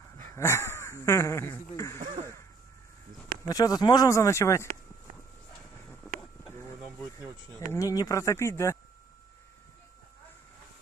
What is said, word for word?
Ну что, тут можем заночевать? Нам будет не очень. Не, не протопить, да?